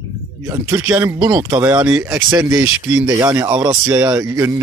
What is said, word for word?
Yani Türkiye'nin bu noktada yani eksen değişikliğinde yani Avrasya'ya yönlü